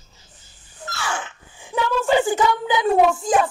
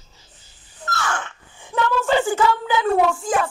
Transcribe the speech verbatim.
Na mo face kam na mi wo fear